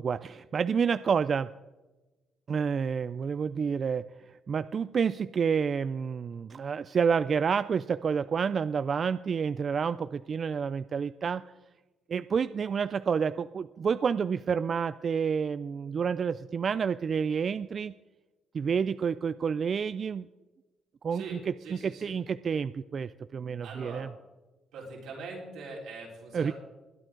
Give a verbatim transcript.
Gua ma dimmi una cosa, ehm, volevo dire, ma tu pensi che, mhmm, a si allargherà questa cosa qua andando avanti, entrerà un pochettino nella mentalità? E poi ne un'altra cosa, ecco, cu voi quando vi fermate, mhmm, durante la settimana avete dei rientri? Ti vedi coi coi colleghi? Con in Sì, che sì, in sì, che te in sì. che tempi questo più o meno avviene? Allora, praticamente, ehm, funziona Ri